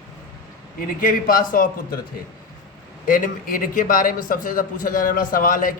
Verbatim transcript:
इनके भी पाँच सौ पुत्र थे। इन इनके बारे में सबसे ज़्यादा पूछा जाने वाला सवाल है